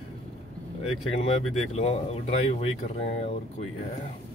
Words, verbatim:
एक सेकंड में भी देख लूँगा, ड्राइव वही कर रहे हैं और कोई है।